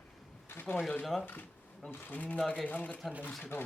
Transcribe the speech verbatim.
뚜껑을 열잖아? 그럼 분나게 향긋한 냄새가